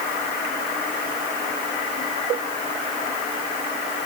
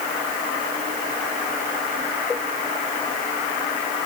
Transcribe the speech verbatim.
(no speech)